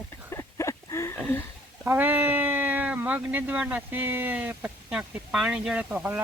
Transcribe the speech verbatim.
હવે મગ નીંદવાના છે, પછી ક્યાંકથી પાણી જડે તો હલા